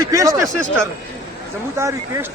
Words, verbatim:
Request, sister. Zamudar request.